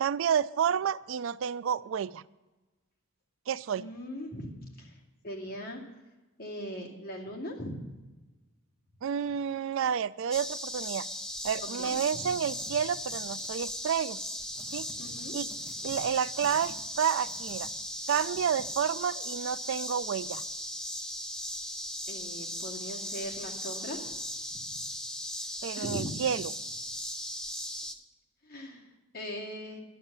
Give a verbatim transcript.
Cambio de forma y no tengo huella. ¿Qué soy? Mm, sería eh, la luna. Mm, a ver, te doy otra oportunidad. A ver, Ok. me ves en el cielo, pero no soy estrella, ¿sí? Ujú. Y la, la clave está aquí, mira. Cambio de forma y no tengo huella. Eh, podría ser la sombra. Pero en el cielo. Eh,